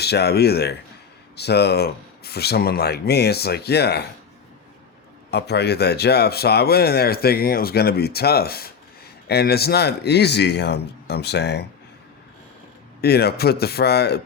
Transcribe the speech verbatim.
job either. So for someone like me, it's like, yeah, I'll probably get that job. So I went in there thinking it was going to be tough. And it's not easy, I'm, I'm saying. You know, put the fry,